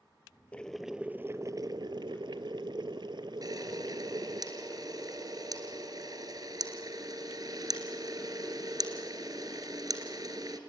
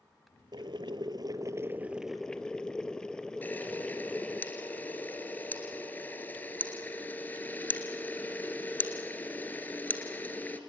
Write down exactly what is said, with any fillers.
(no speech)